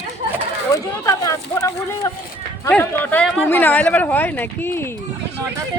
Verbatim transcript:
ওই জন্য তো আমি আসবো না বলেই আমি নটায় আমার তুমি না এলে হয় নাকি নটাতে